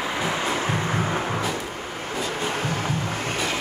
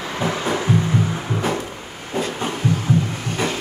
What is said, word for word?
(no speech)